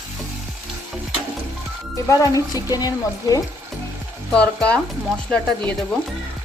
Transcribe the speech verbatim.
এবার আমি চিকেনের মধ্যে তড়কা মশলাটা দিয়ে দেব।